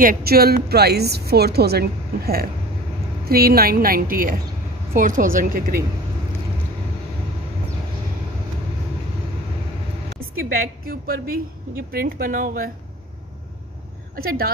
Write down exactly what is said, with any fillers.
Actual price four thousand है, three nine ninety है, four thousand के करीब। इसके बैक के ऊपर भी ये प्रिंट बना हुआ है। अच्छा,